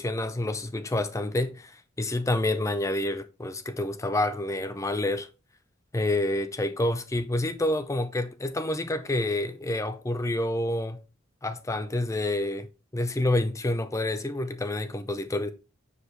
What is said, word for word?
mencionas, los escucho bastante. Y sí, también añadir, pues, que te gusta Wagner, Mahler, eh, Tchaikovsky, pues sí, todo como que esta música que eh, ocurrió hasta antes de, del siglo veintiuno, podría decir, porque también hay compositores